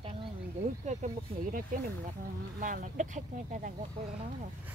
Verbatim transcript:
cho nó giữ cái cái bút nhị ra chứ đừng mà là đứt hết người ta đang có cô nó rồi.